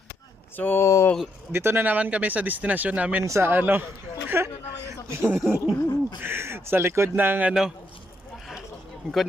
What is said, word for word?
So, dito na naman kami sa destinasyon namin sa ano sa likod ng ano likod